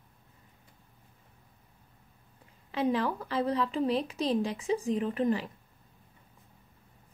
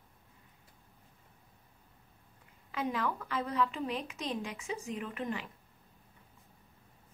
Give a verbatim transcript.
And now I will have to make the indexes zero to nine.